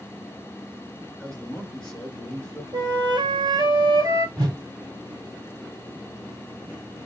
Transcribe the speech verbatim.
As the monkey said when he fell.